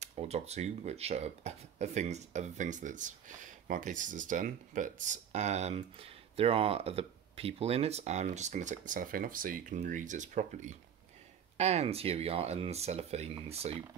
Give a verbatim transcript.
or Doctor Who, which are, are things, other things that Mark Gatiss has done. But um, there are other people in it. I'm just going to take the cellophane off so you can read it properly. And here we are, uncellophane. So